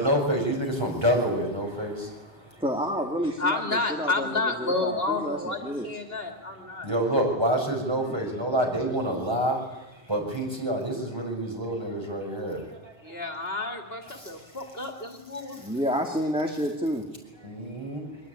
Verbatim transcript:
No face. These niggas from Delaware. No face. Bro, I don't really I'm not. I'm not, bro. Why you saying that? I'm not. Yo, look. Watch this. No face. No lie. They want to lie, but P T R. This is really these little niggas right here. Yeah, alright, bro. Shut the fuck up. That's cool. Yeah, I seen that shit too.